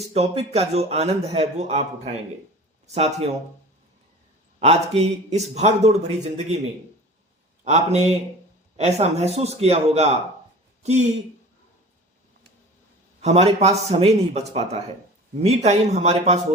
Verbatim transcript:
इस टॉपिक का जो आनंद है वो आप उठाएंगे। साथियों, आज की इस भागदौड़ भरी जिंदगी में आपने ऐसा महसूस किया होगा कि हमारे पास समय नहीं बच पाता है, मी टाइम हमारे पास